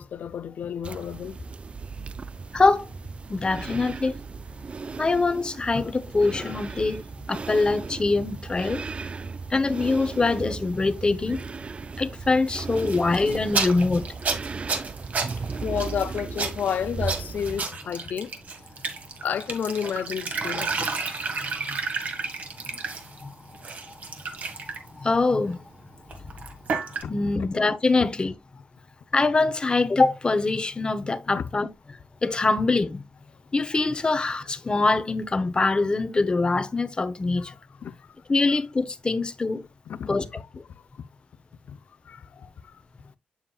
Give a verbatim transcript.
that are particularly memorable? Oh, definitely. I once hiked a portion of the Appalachian Trail, and the views were just breathtaking. It felt so wild and remote. Was the Appalachian Trail that serious hiking? I can only imagine the scale of it. Oh, mm, definitely. I once hiked a position of the upper. It's humbling. You feel so h- small in comparison to the vastness of the nature. It really puts things to perspective.